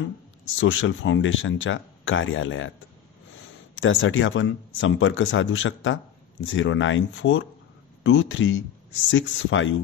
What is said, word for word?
Social फाउंडेशनच्या कार्यालयात। त्यासाठी आपण संपर्क साधू शकता zero nine four to three six five